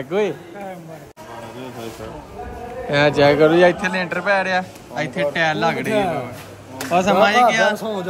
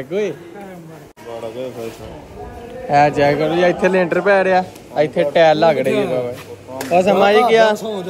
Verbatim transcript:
Check करो जी, इत्थे लेंटर पै रहा, इत्थे टैल लग रही है। और समा जी क्या